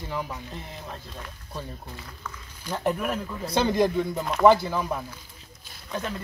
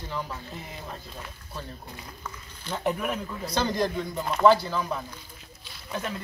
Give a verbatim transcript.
number no eh waje koneko na edura me ko some dey aduro ni ba waje number no asa